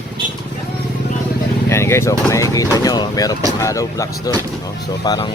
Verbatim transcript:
Yan guys, so kung nakikita nyo, meron pang hollow blocks doon, no? So parang